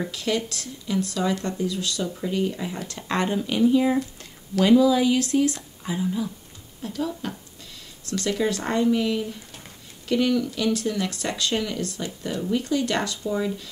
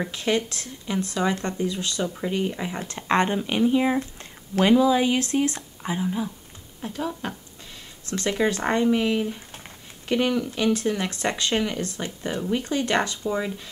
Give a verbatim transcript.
kit, and so I thought these were so pretty I had to add them in here. When will I use these? I don't know. I don't know. Some stickers I made. Getting into the next section is like the weekly dashboard.